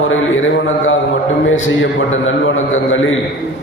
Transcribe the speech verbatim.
இறைவனுக்காக மட்டுமே செய்யப்பட்ட நல்வணக்கங்களில்